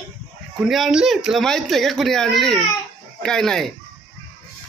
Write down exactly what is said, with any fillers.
कुणी आणली? तुला माहित नाही का कुणी आणली? काय नाही